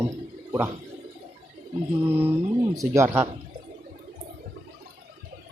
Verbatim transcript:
กูด่ะสุดยอดครับ